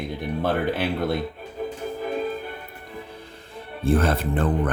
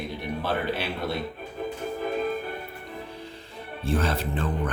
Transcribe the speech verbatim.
and muttered angrily, "You have no right."